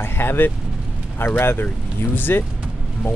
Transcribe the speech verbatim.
I have it, I rather use it